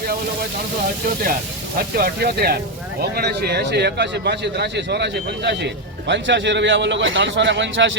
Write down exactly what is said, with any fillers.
ત્રણસો અઠ્યોતેર સત્યો અઠ્યોતેર ઓગણસી એસી એકાસી બાસી ત્રાસી ચોરાસી પંચ્યાસી પંચ્યાસી રૂપિયા બોલો કોઈ ત્રણસો ને પંચ્યાસી